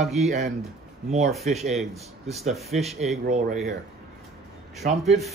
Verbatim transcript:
and more fish eggs. This is the fish egg roll right here. Trumpet